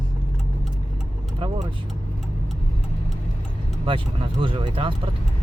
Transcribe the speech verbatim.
Праворуч. Бачимо, у нас гужевий транспорт.